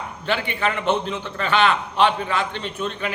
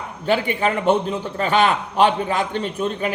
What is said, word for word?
डर के कारण बहुत दिनों तक रहा और फिर रात्रि में चोरी करने